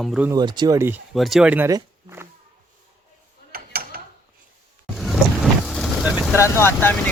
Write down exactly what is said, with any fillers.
अमरून वरची वाडी वरची वाडी ना रे. तर मित्रांनो आता आम्ही